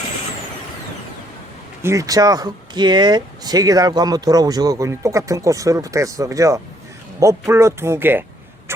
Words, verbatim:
일 차 흑기에 세 개 달고 한번 돌아보시고 똑같은 코스를 부탁했어. 그죠? 머플러 두 개.